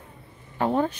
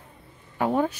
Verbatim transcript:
I want to